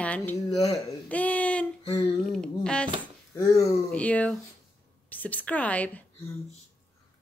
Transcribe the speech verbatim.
And then as you subscribe.